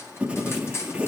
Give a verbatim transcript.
(no speech)